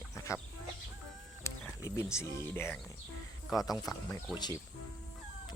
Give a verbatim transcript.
นะครับริบบิ้นสีแดงก็ต้องฝังไมโครชิป